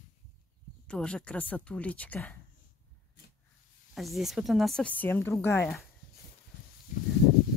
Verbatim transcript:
Тоже красотулечка. А здесь вот она совсем другая.